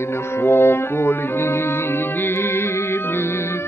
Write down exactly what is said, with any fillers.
in fuoco gli